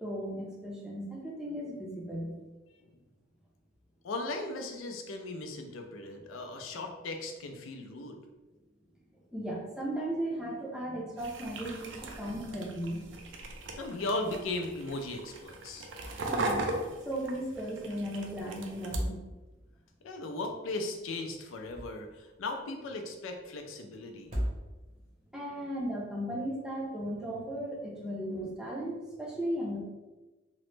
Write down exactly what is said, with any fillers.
tone, expressions, everything is visible. Online messages can be misinterpreted. A, a short text can feel rude. Yeah, sometimes we had to add extra smileys to sound friendly. And we all became emoji experts. Hmm. So many skills we never gladly learned. Yeah, the workplace changed forever. Now people expect flexibility. And uh, companies that don't offer it will lose talent, especially younger.